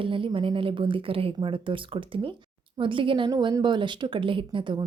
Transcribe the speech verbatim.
ನಲ್ಲಿ ಮನೆಯಲ್ಲೇ ಬೂಂದಿ ಖಾರ ಹೇಗೆ ಮಾಡೋದು ತೋರಿಸ್ಕೊಡ್ತೀನಿ. ಮೊದಲಿಗೆ ನಾನು ಒಂದು ಬೌಲಷ್ಟು ಕಡಲೆ ಹಿಟ್ಟನ್ನ ತೊಗೊಂಡು